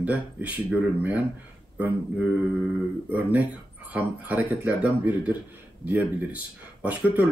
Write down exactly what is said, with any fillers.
de eşi görülmeyen ön, e, örnek ham, hareketlerden biridir diyebiliriz. Başka türlü